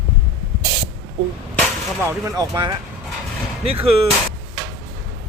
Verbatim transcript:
อุ้ยขม่าที่มันออกมาฮะนี่คือ